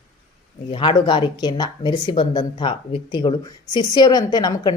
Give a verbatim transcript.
ಈ ಹಾಡುಗಾರಿಕೆಯನ್ನು ಮೆರೆಸಿ ಬಂದಂಥ ವ್ಯಕ್ತಿಗಳು. ಸಿರ್ಸಿಯವರು ಅಂತೆ ನಮ್ಮ ಕಣ್ಣು